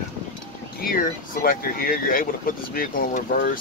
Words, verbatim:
gear selector here. You're able to put this vehicle in reverse.